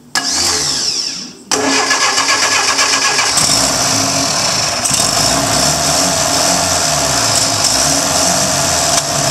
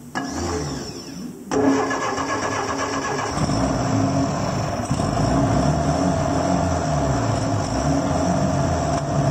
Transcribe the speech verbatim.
(no speech)